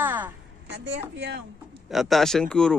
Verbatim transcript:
Ah, cadê avião? Ela tá achando que o